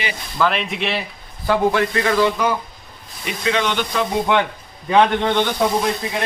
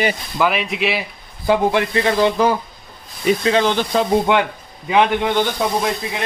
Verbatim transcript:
बारह इंच के सब ऊपर स्पीकर दोस्तों, स्पीकर दोस्तों सब ऊपर, ध्यान से सुनो दोस्तों, सब ऊपर स्पीकर है।